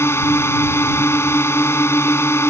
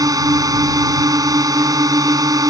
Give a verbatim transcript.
(no speech)